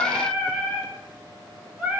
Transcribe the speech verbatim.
(no speech)